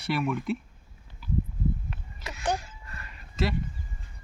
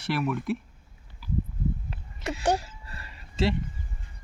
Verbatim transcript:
शेंबुडती ते